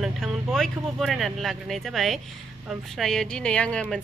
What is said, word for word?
नोंथांमोन बयखौबो बरायनानै लाग्रोनाय जाबाय ओमफ्राय दिनै आङो